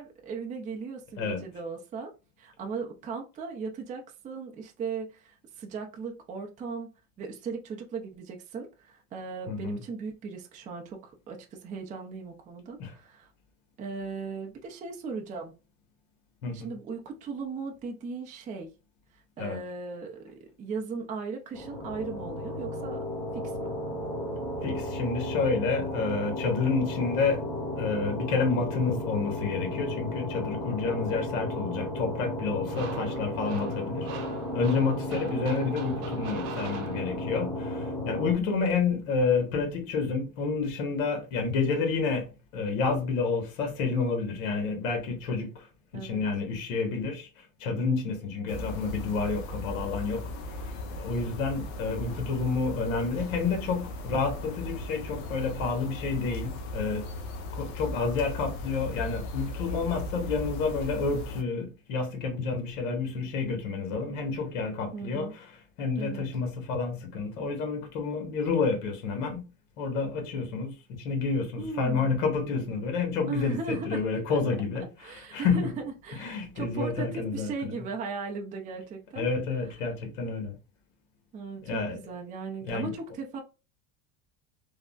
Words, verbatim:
Evine geliyorsun gece de Evet. olsa. Ama kampta yatacaksın, işte sıcaklık, ortam ve üstelik çocukla gideceksin. Ee, Hı Benim hı. için büyük bir risk şu an. Çok açıkçası heyecanlıyım o konuda. Ee, bir de şey soracağım. Hı hı. Şimdi uyku tulumu dediğin şey e, Evet. yazın ayrı, kışın ayrı mı oluyor yoksa fix mi? Fix şimdi şöyle, e, çadırın içinde e, bir kere matınız olması gerekiyor. Çünkü çadırı kuracağınız yer sert olacak. Toprak bile olsa taşlar falan batabilir. Önce matı serip üzerine bir de uyku tulumu sermeniz gerekiyor. Yani uyku tulumu en e, pratik çözüm. Onun dışında yani geceleri yine e, yaz bile olsa serin olabilir. Yani belki çocuk için yani Evet. üşüyebilir. Çadırın içindesin çünkü etrafında bir duvar yok, kapalı alan yok. O yüzden e, uyku tulumu önemli. Hem de çok rahatlatıcı bir şey, çok böyle pahalı bir şey değil. E, çok az yer kaplıyor. Yani uyku tulumu olmazsa yanınıza böyle örtü, yastık yapacağınız bir şeyler, bir sürü şey götürmeniz lazım. Hem çok yer Hı kaplıyor, hı. hem de Evet. taşıması falan sıkıntı. O yüzden uyku tulumu bir rulo yapıyorsun hemen. Orada açıyorsunuz, içine giriyorsunuz, Hmm. fermuarını kapatıyorsunuz böyle. Hem çok güzel hissettiriyor böyle koza gibi. Çok Gece yatarken portatif bir şey özellikle. gibi hayalimde gerçekten. Evet evet gerçekten öyle. Ha, çok Yani güzel yani ama yani çok